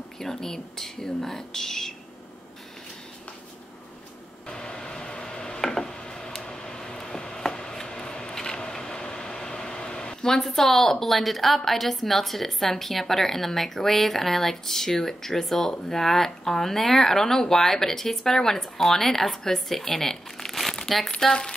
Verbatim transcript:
You don't need too much. Once it's all blended up, I just melted some peanut butter in the microwave and I like to drizzle that on there. I don't know why, but it tastes better when it's on it as opposed to in it. Next up,